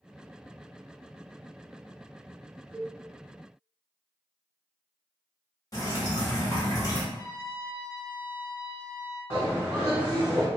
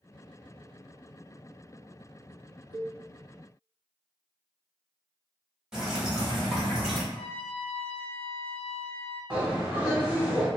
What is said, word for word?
(no speech)